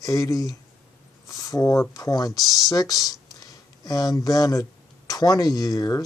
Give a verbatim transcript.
eighty-four point six, and then at twenty years